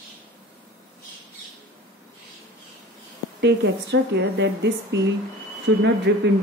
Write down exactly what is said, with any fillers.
Take extra care that this peel should not drip into